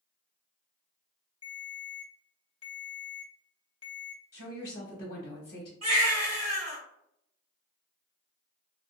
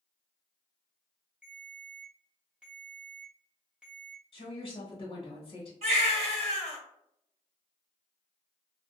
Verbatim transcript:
Show yourself at the window and say to